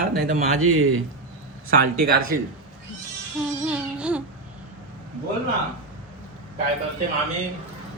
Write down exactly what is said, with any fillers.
नाही तर माझी साल्टी काढशील. बोल ना काय करते मामी.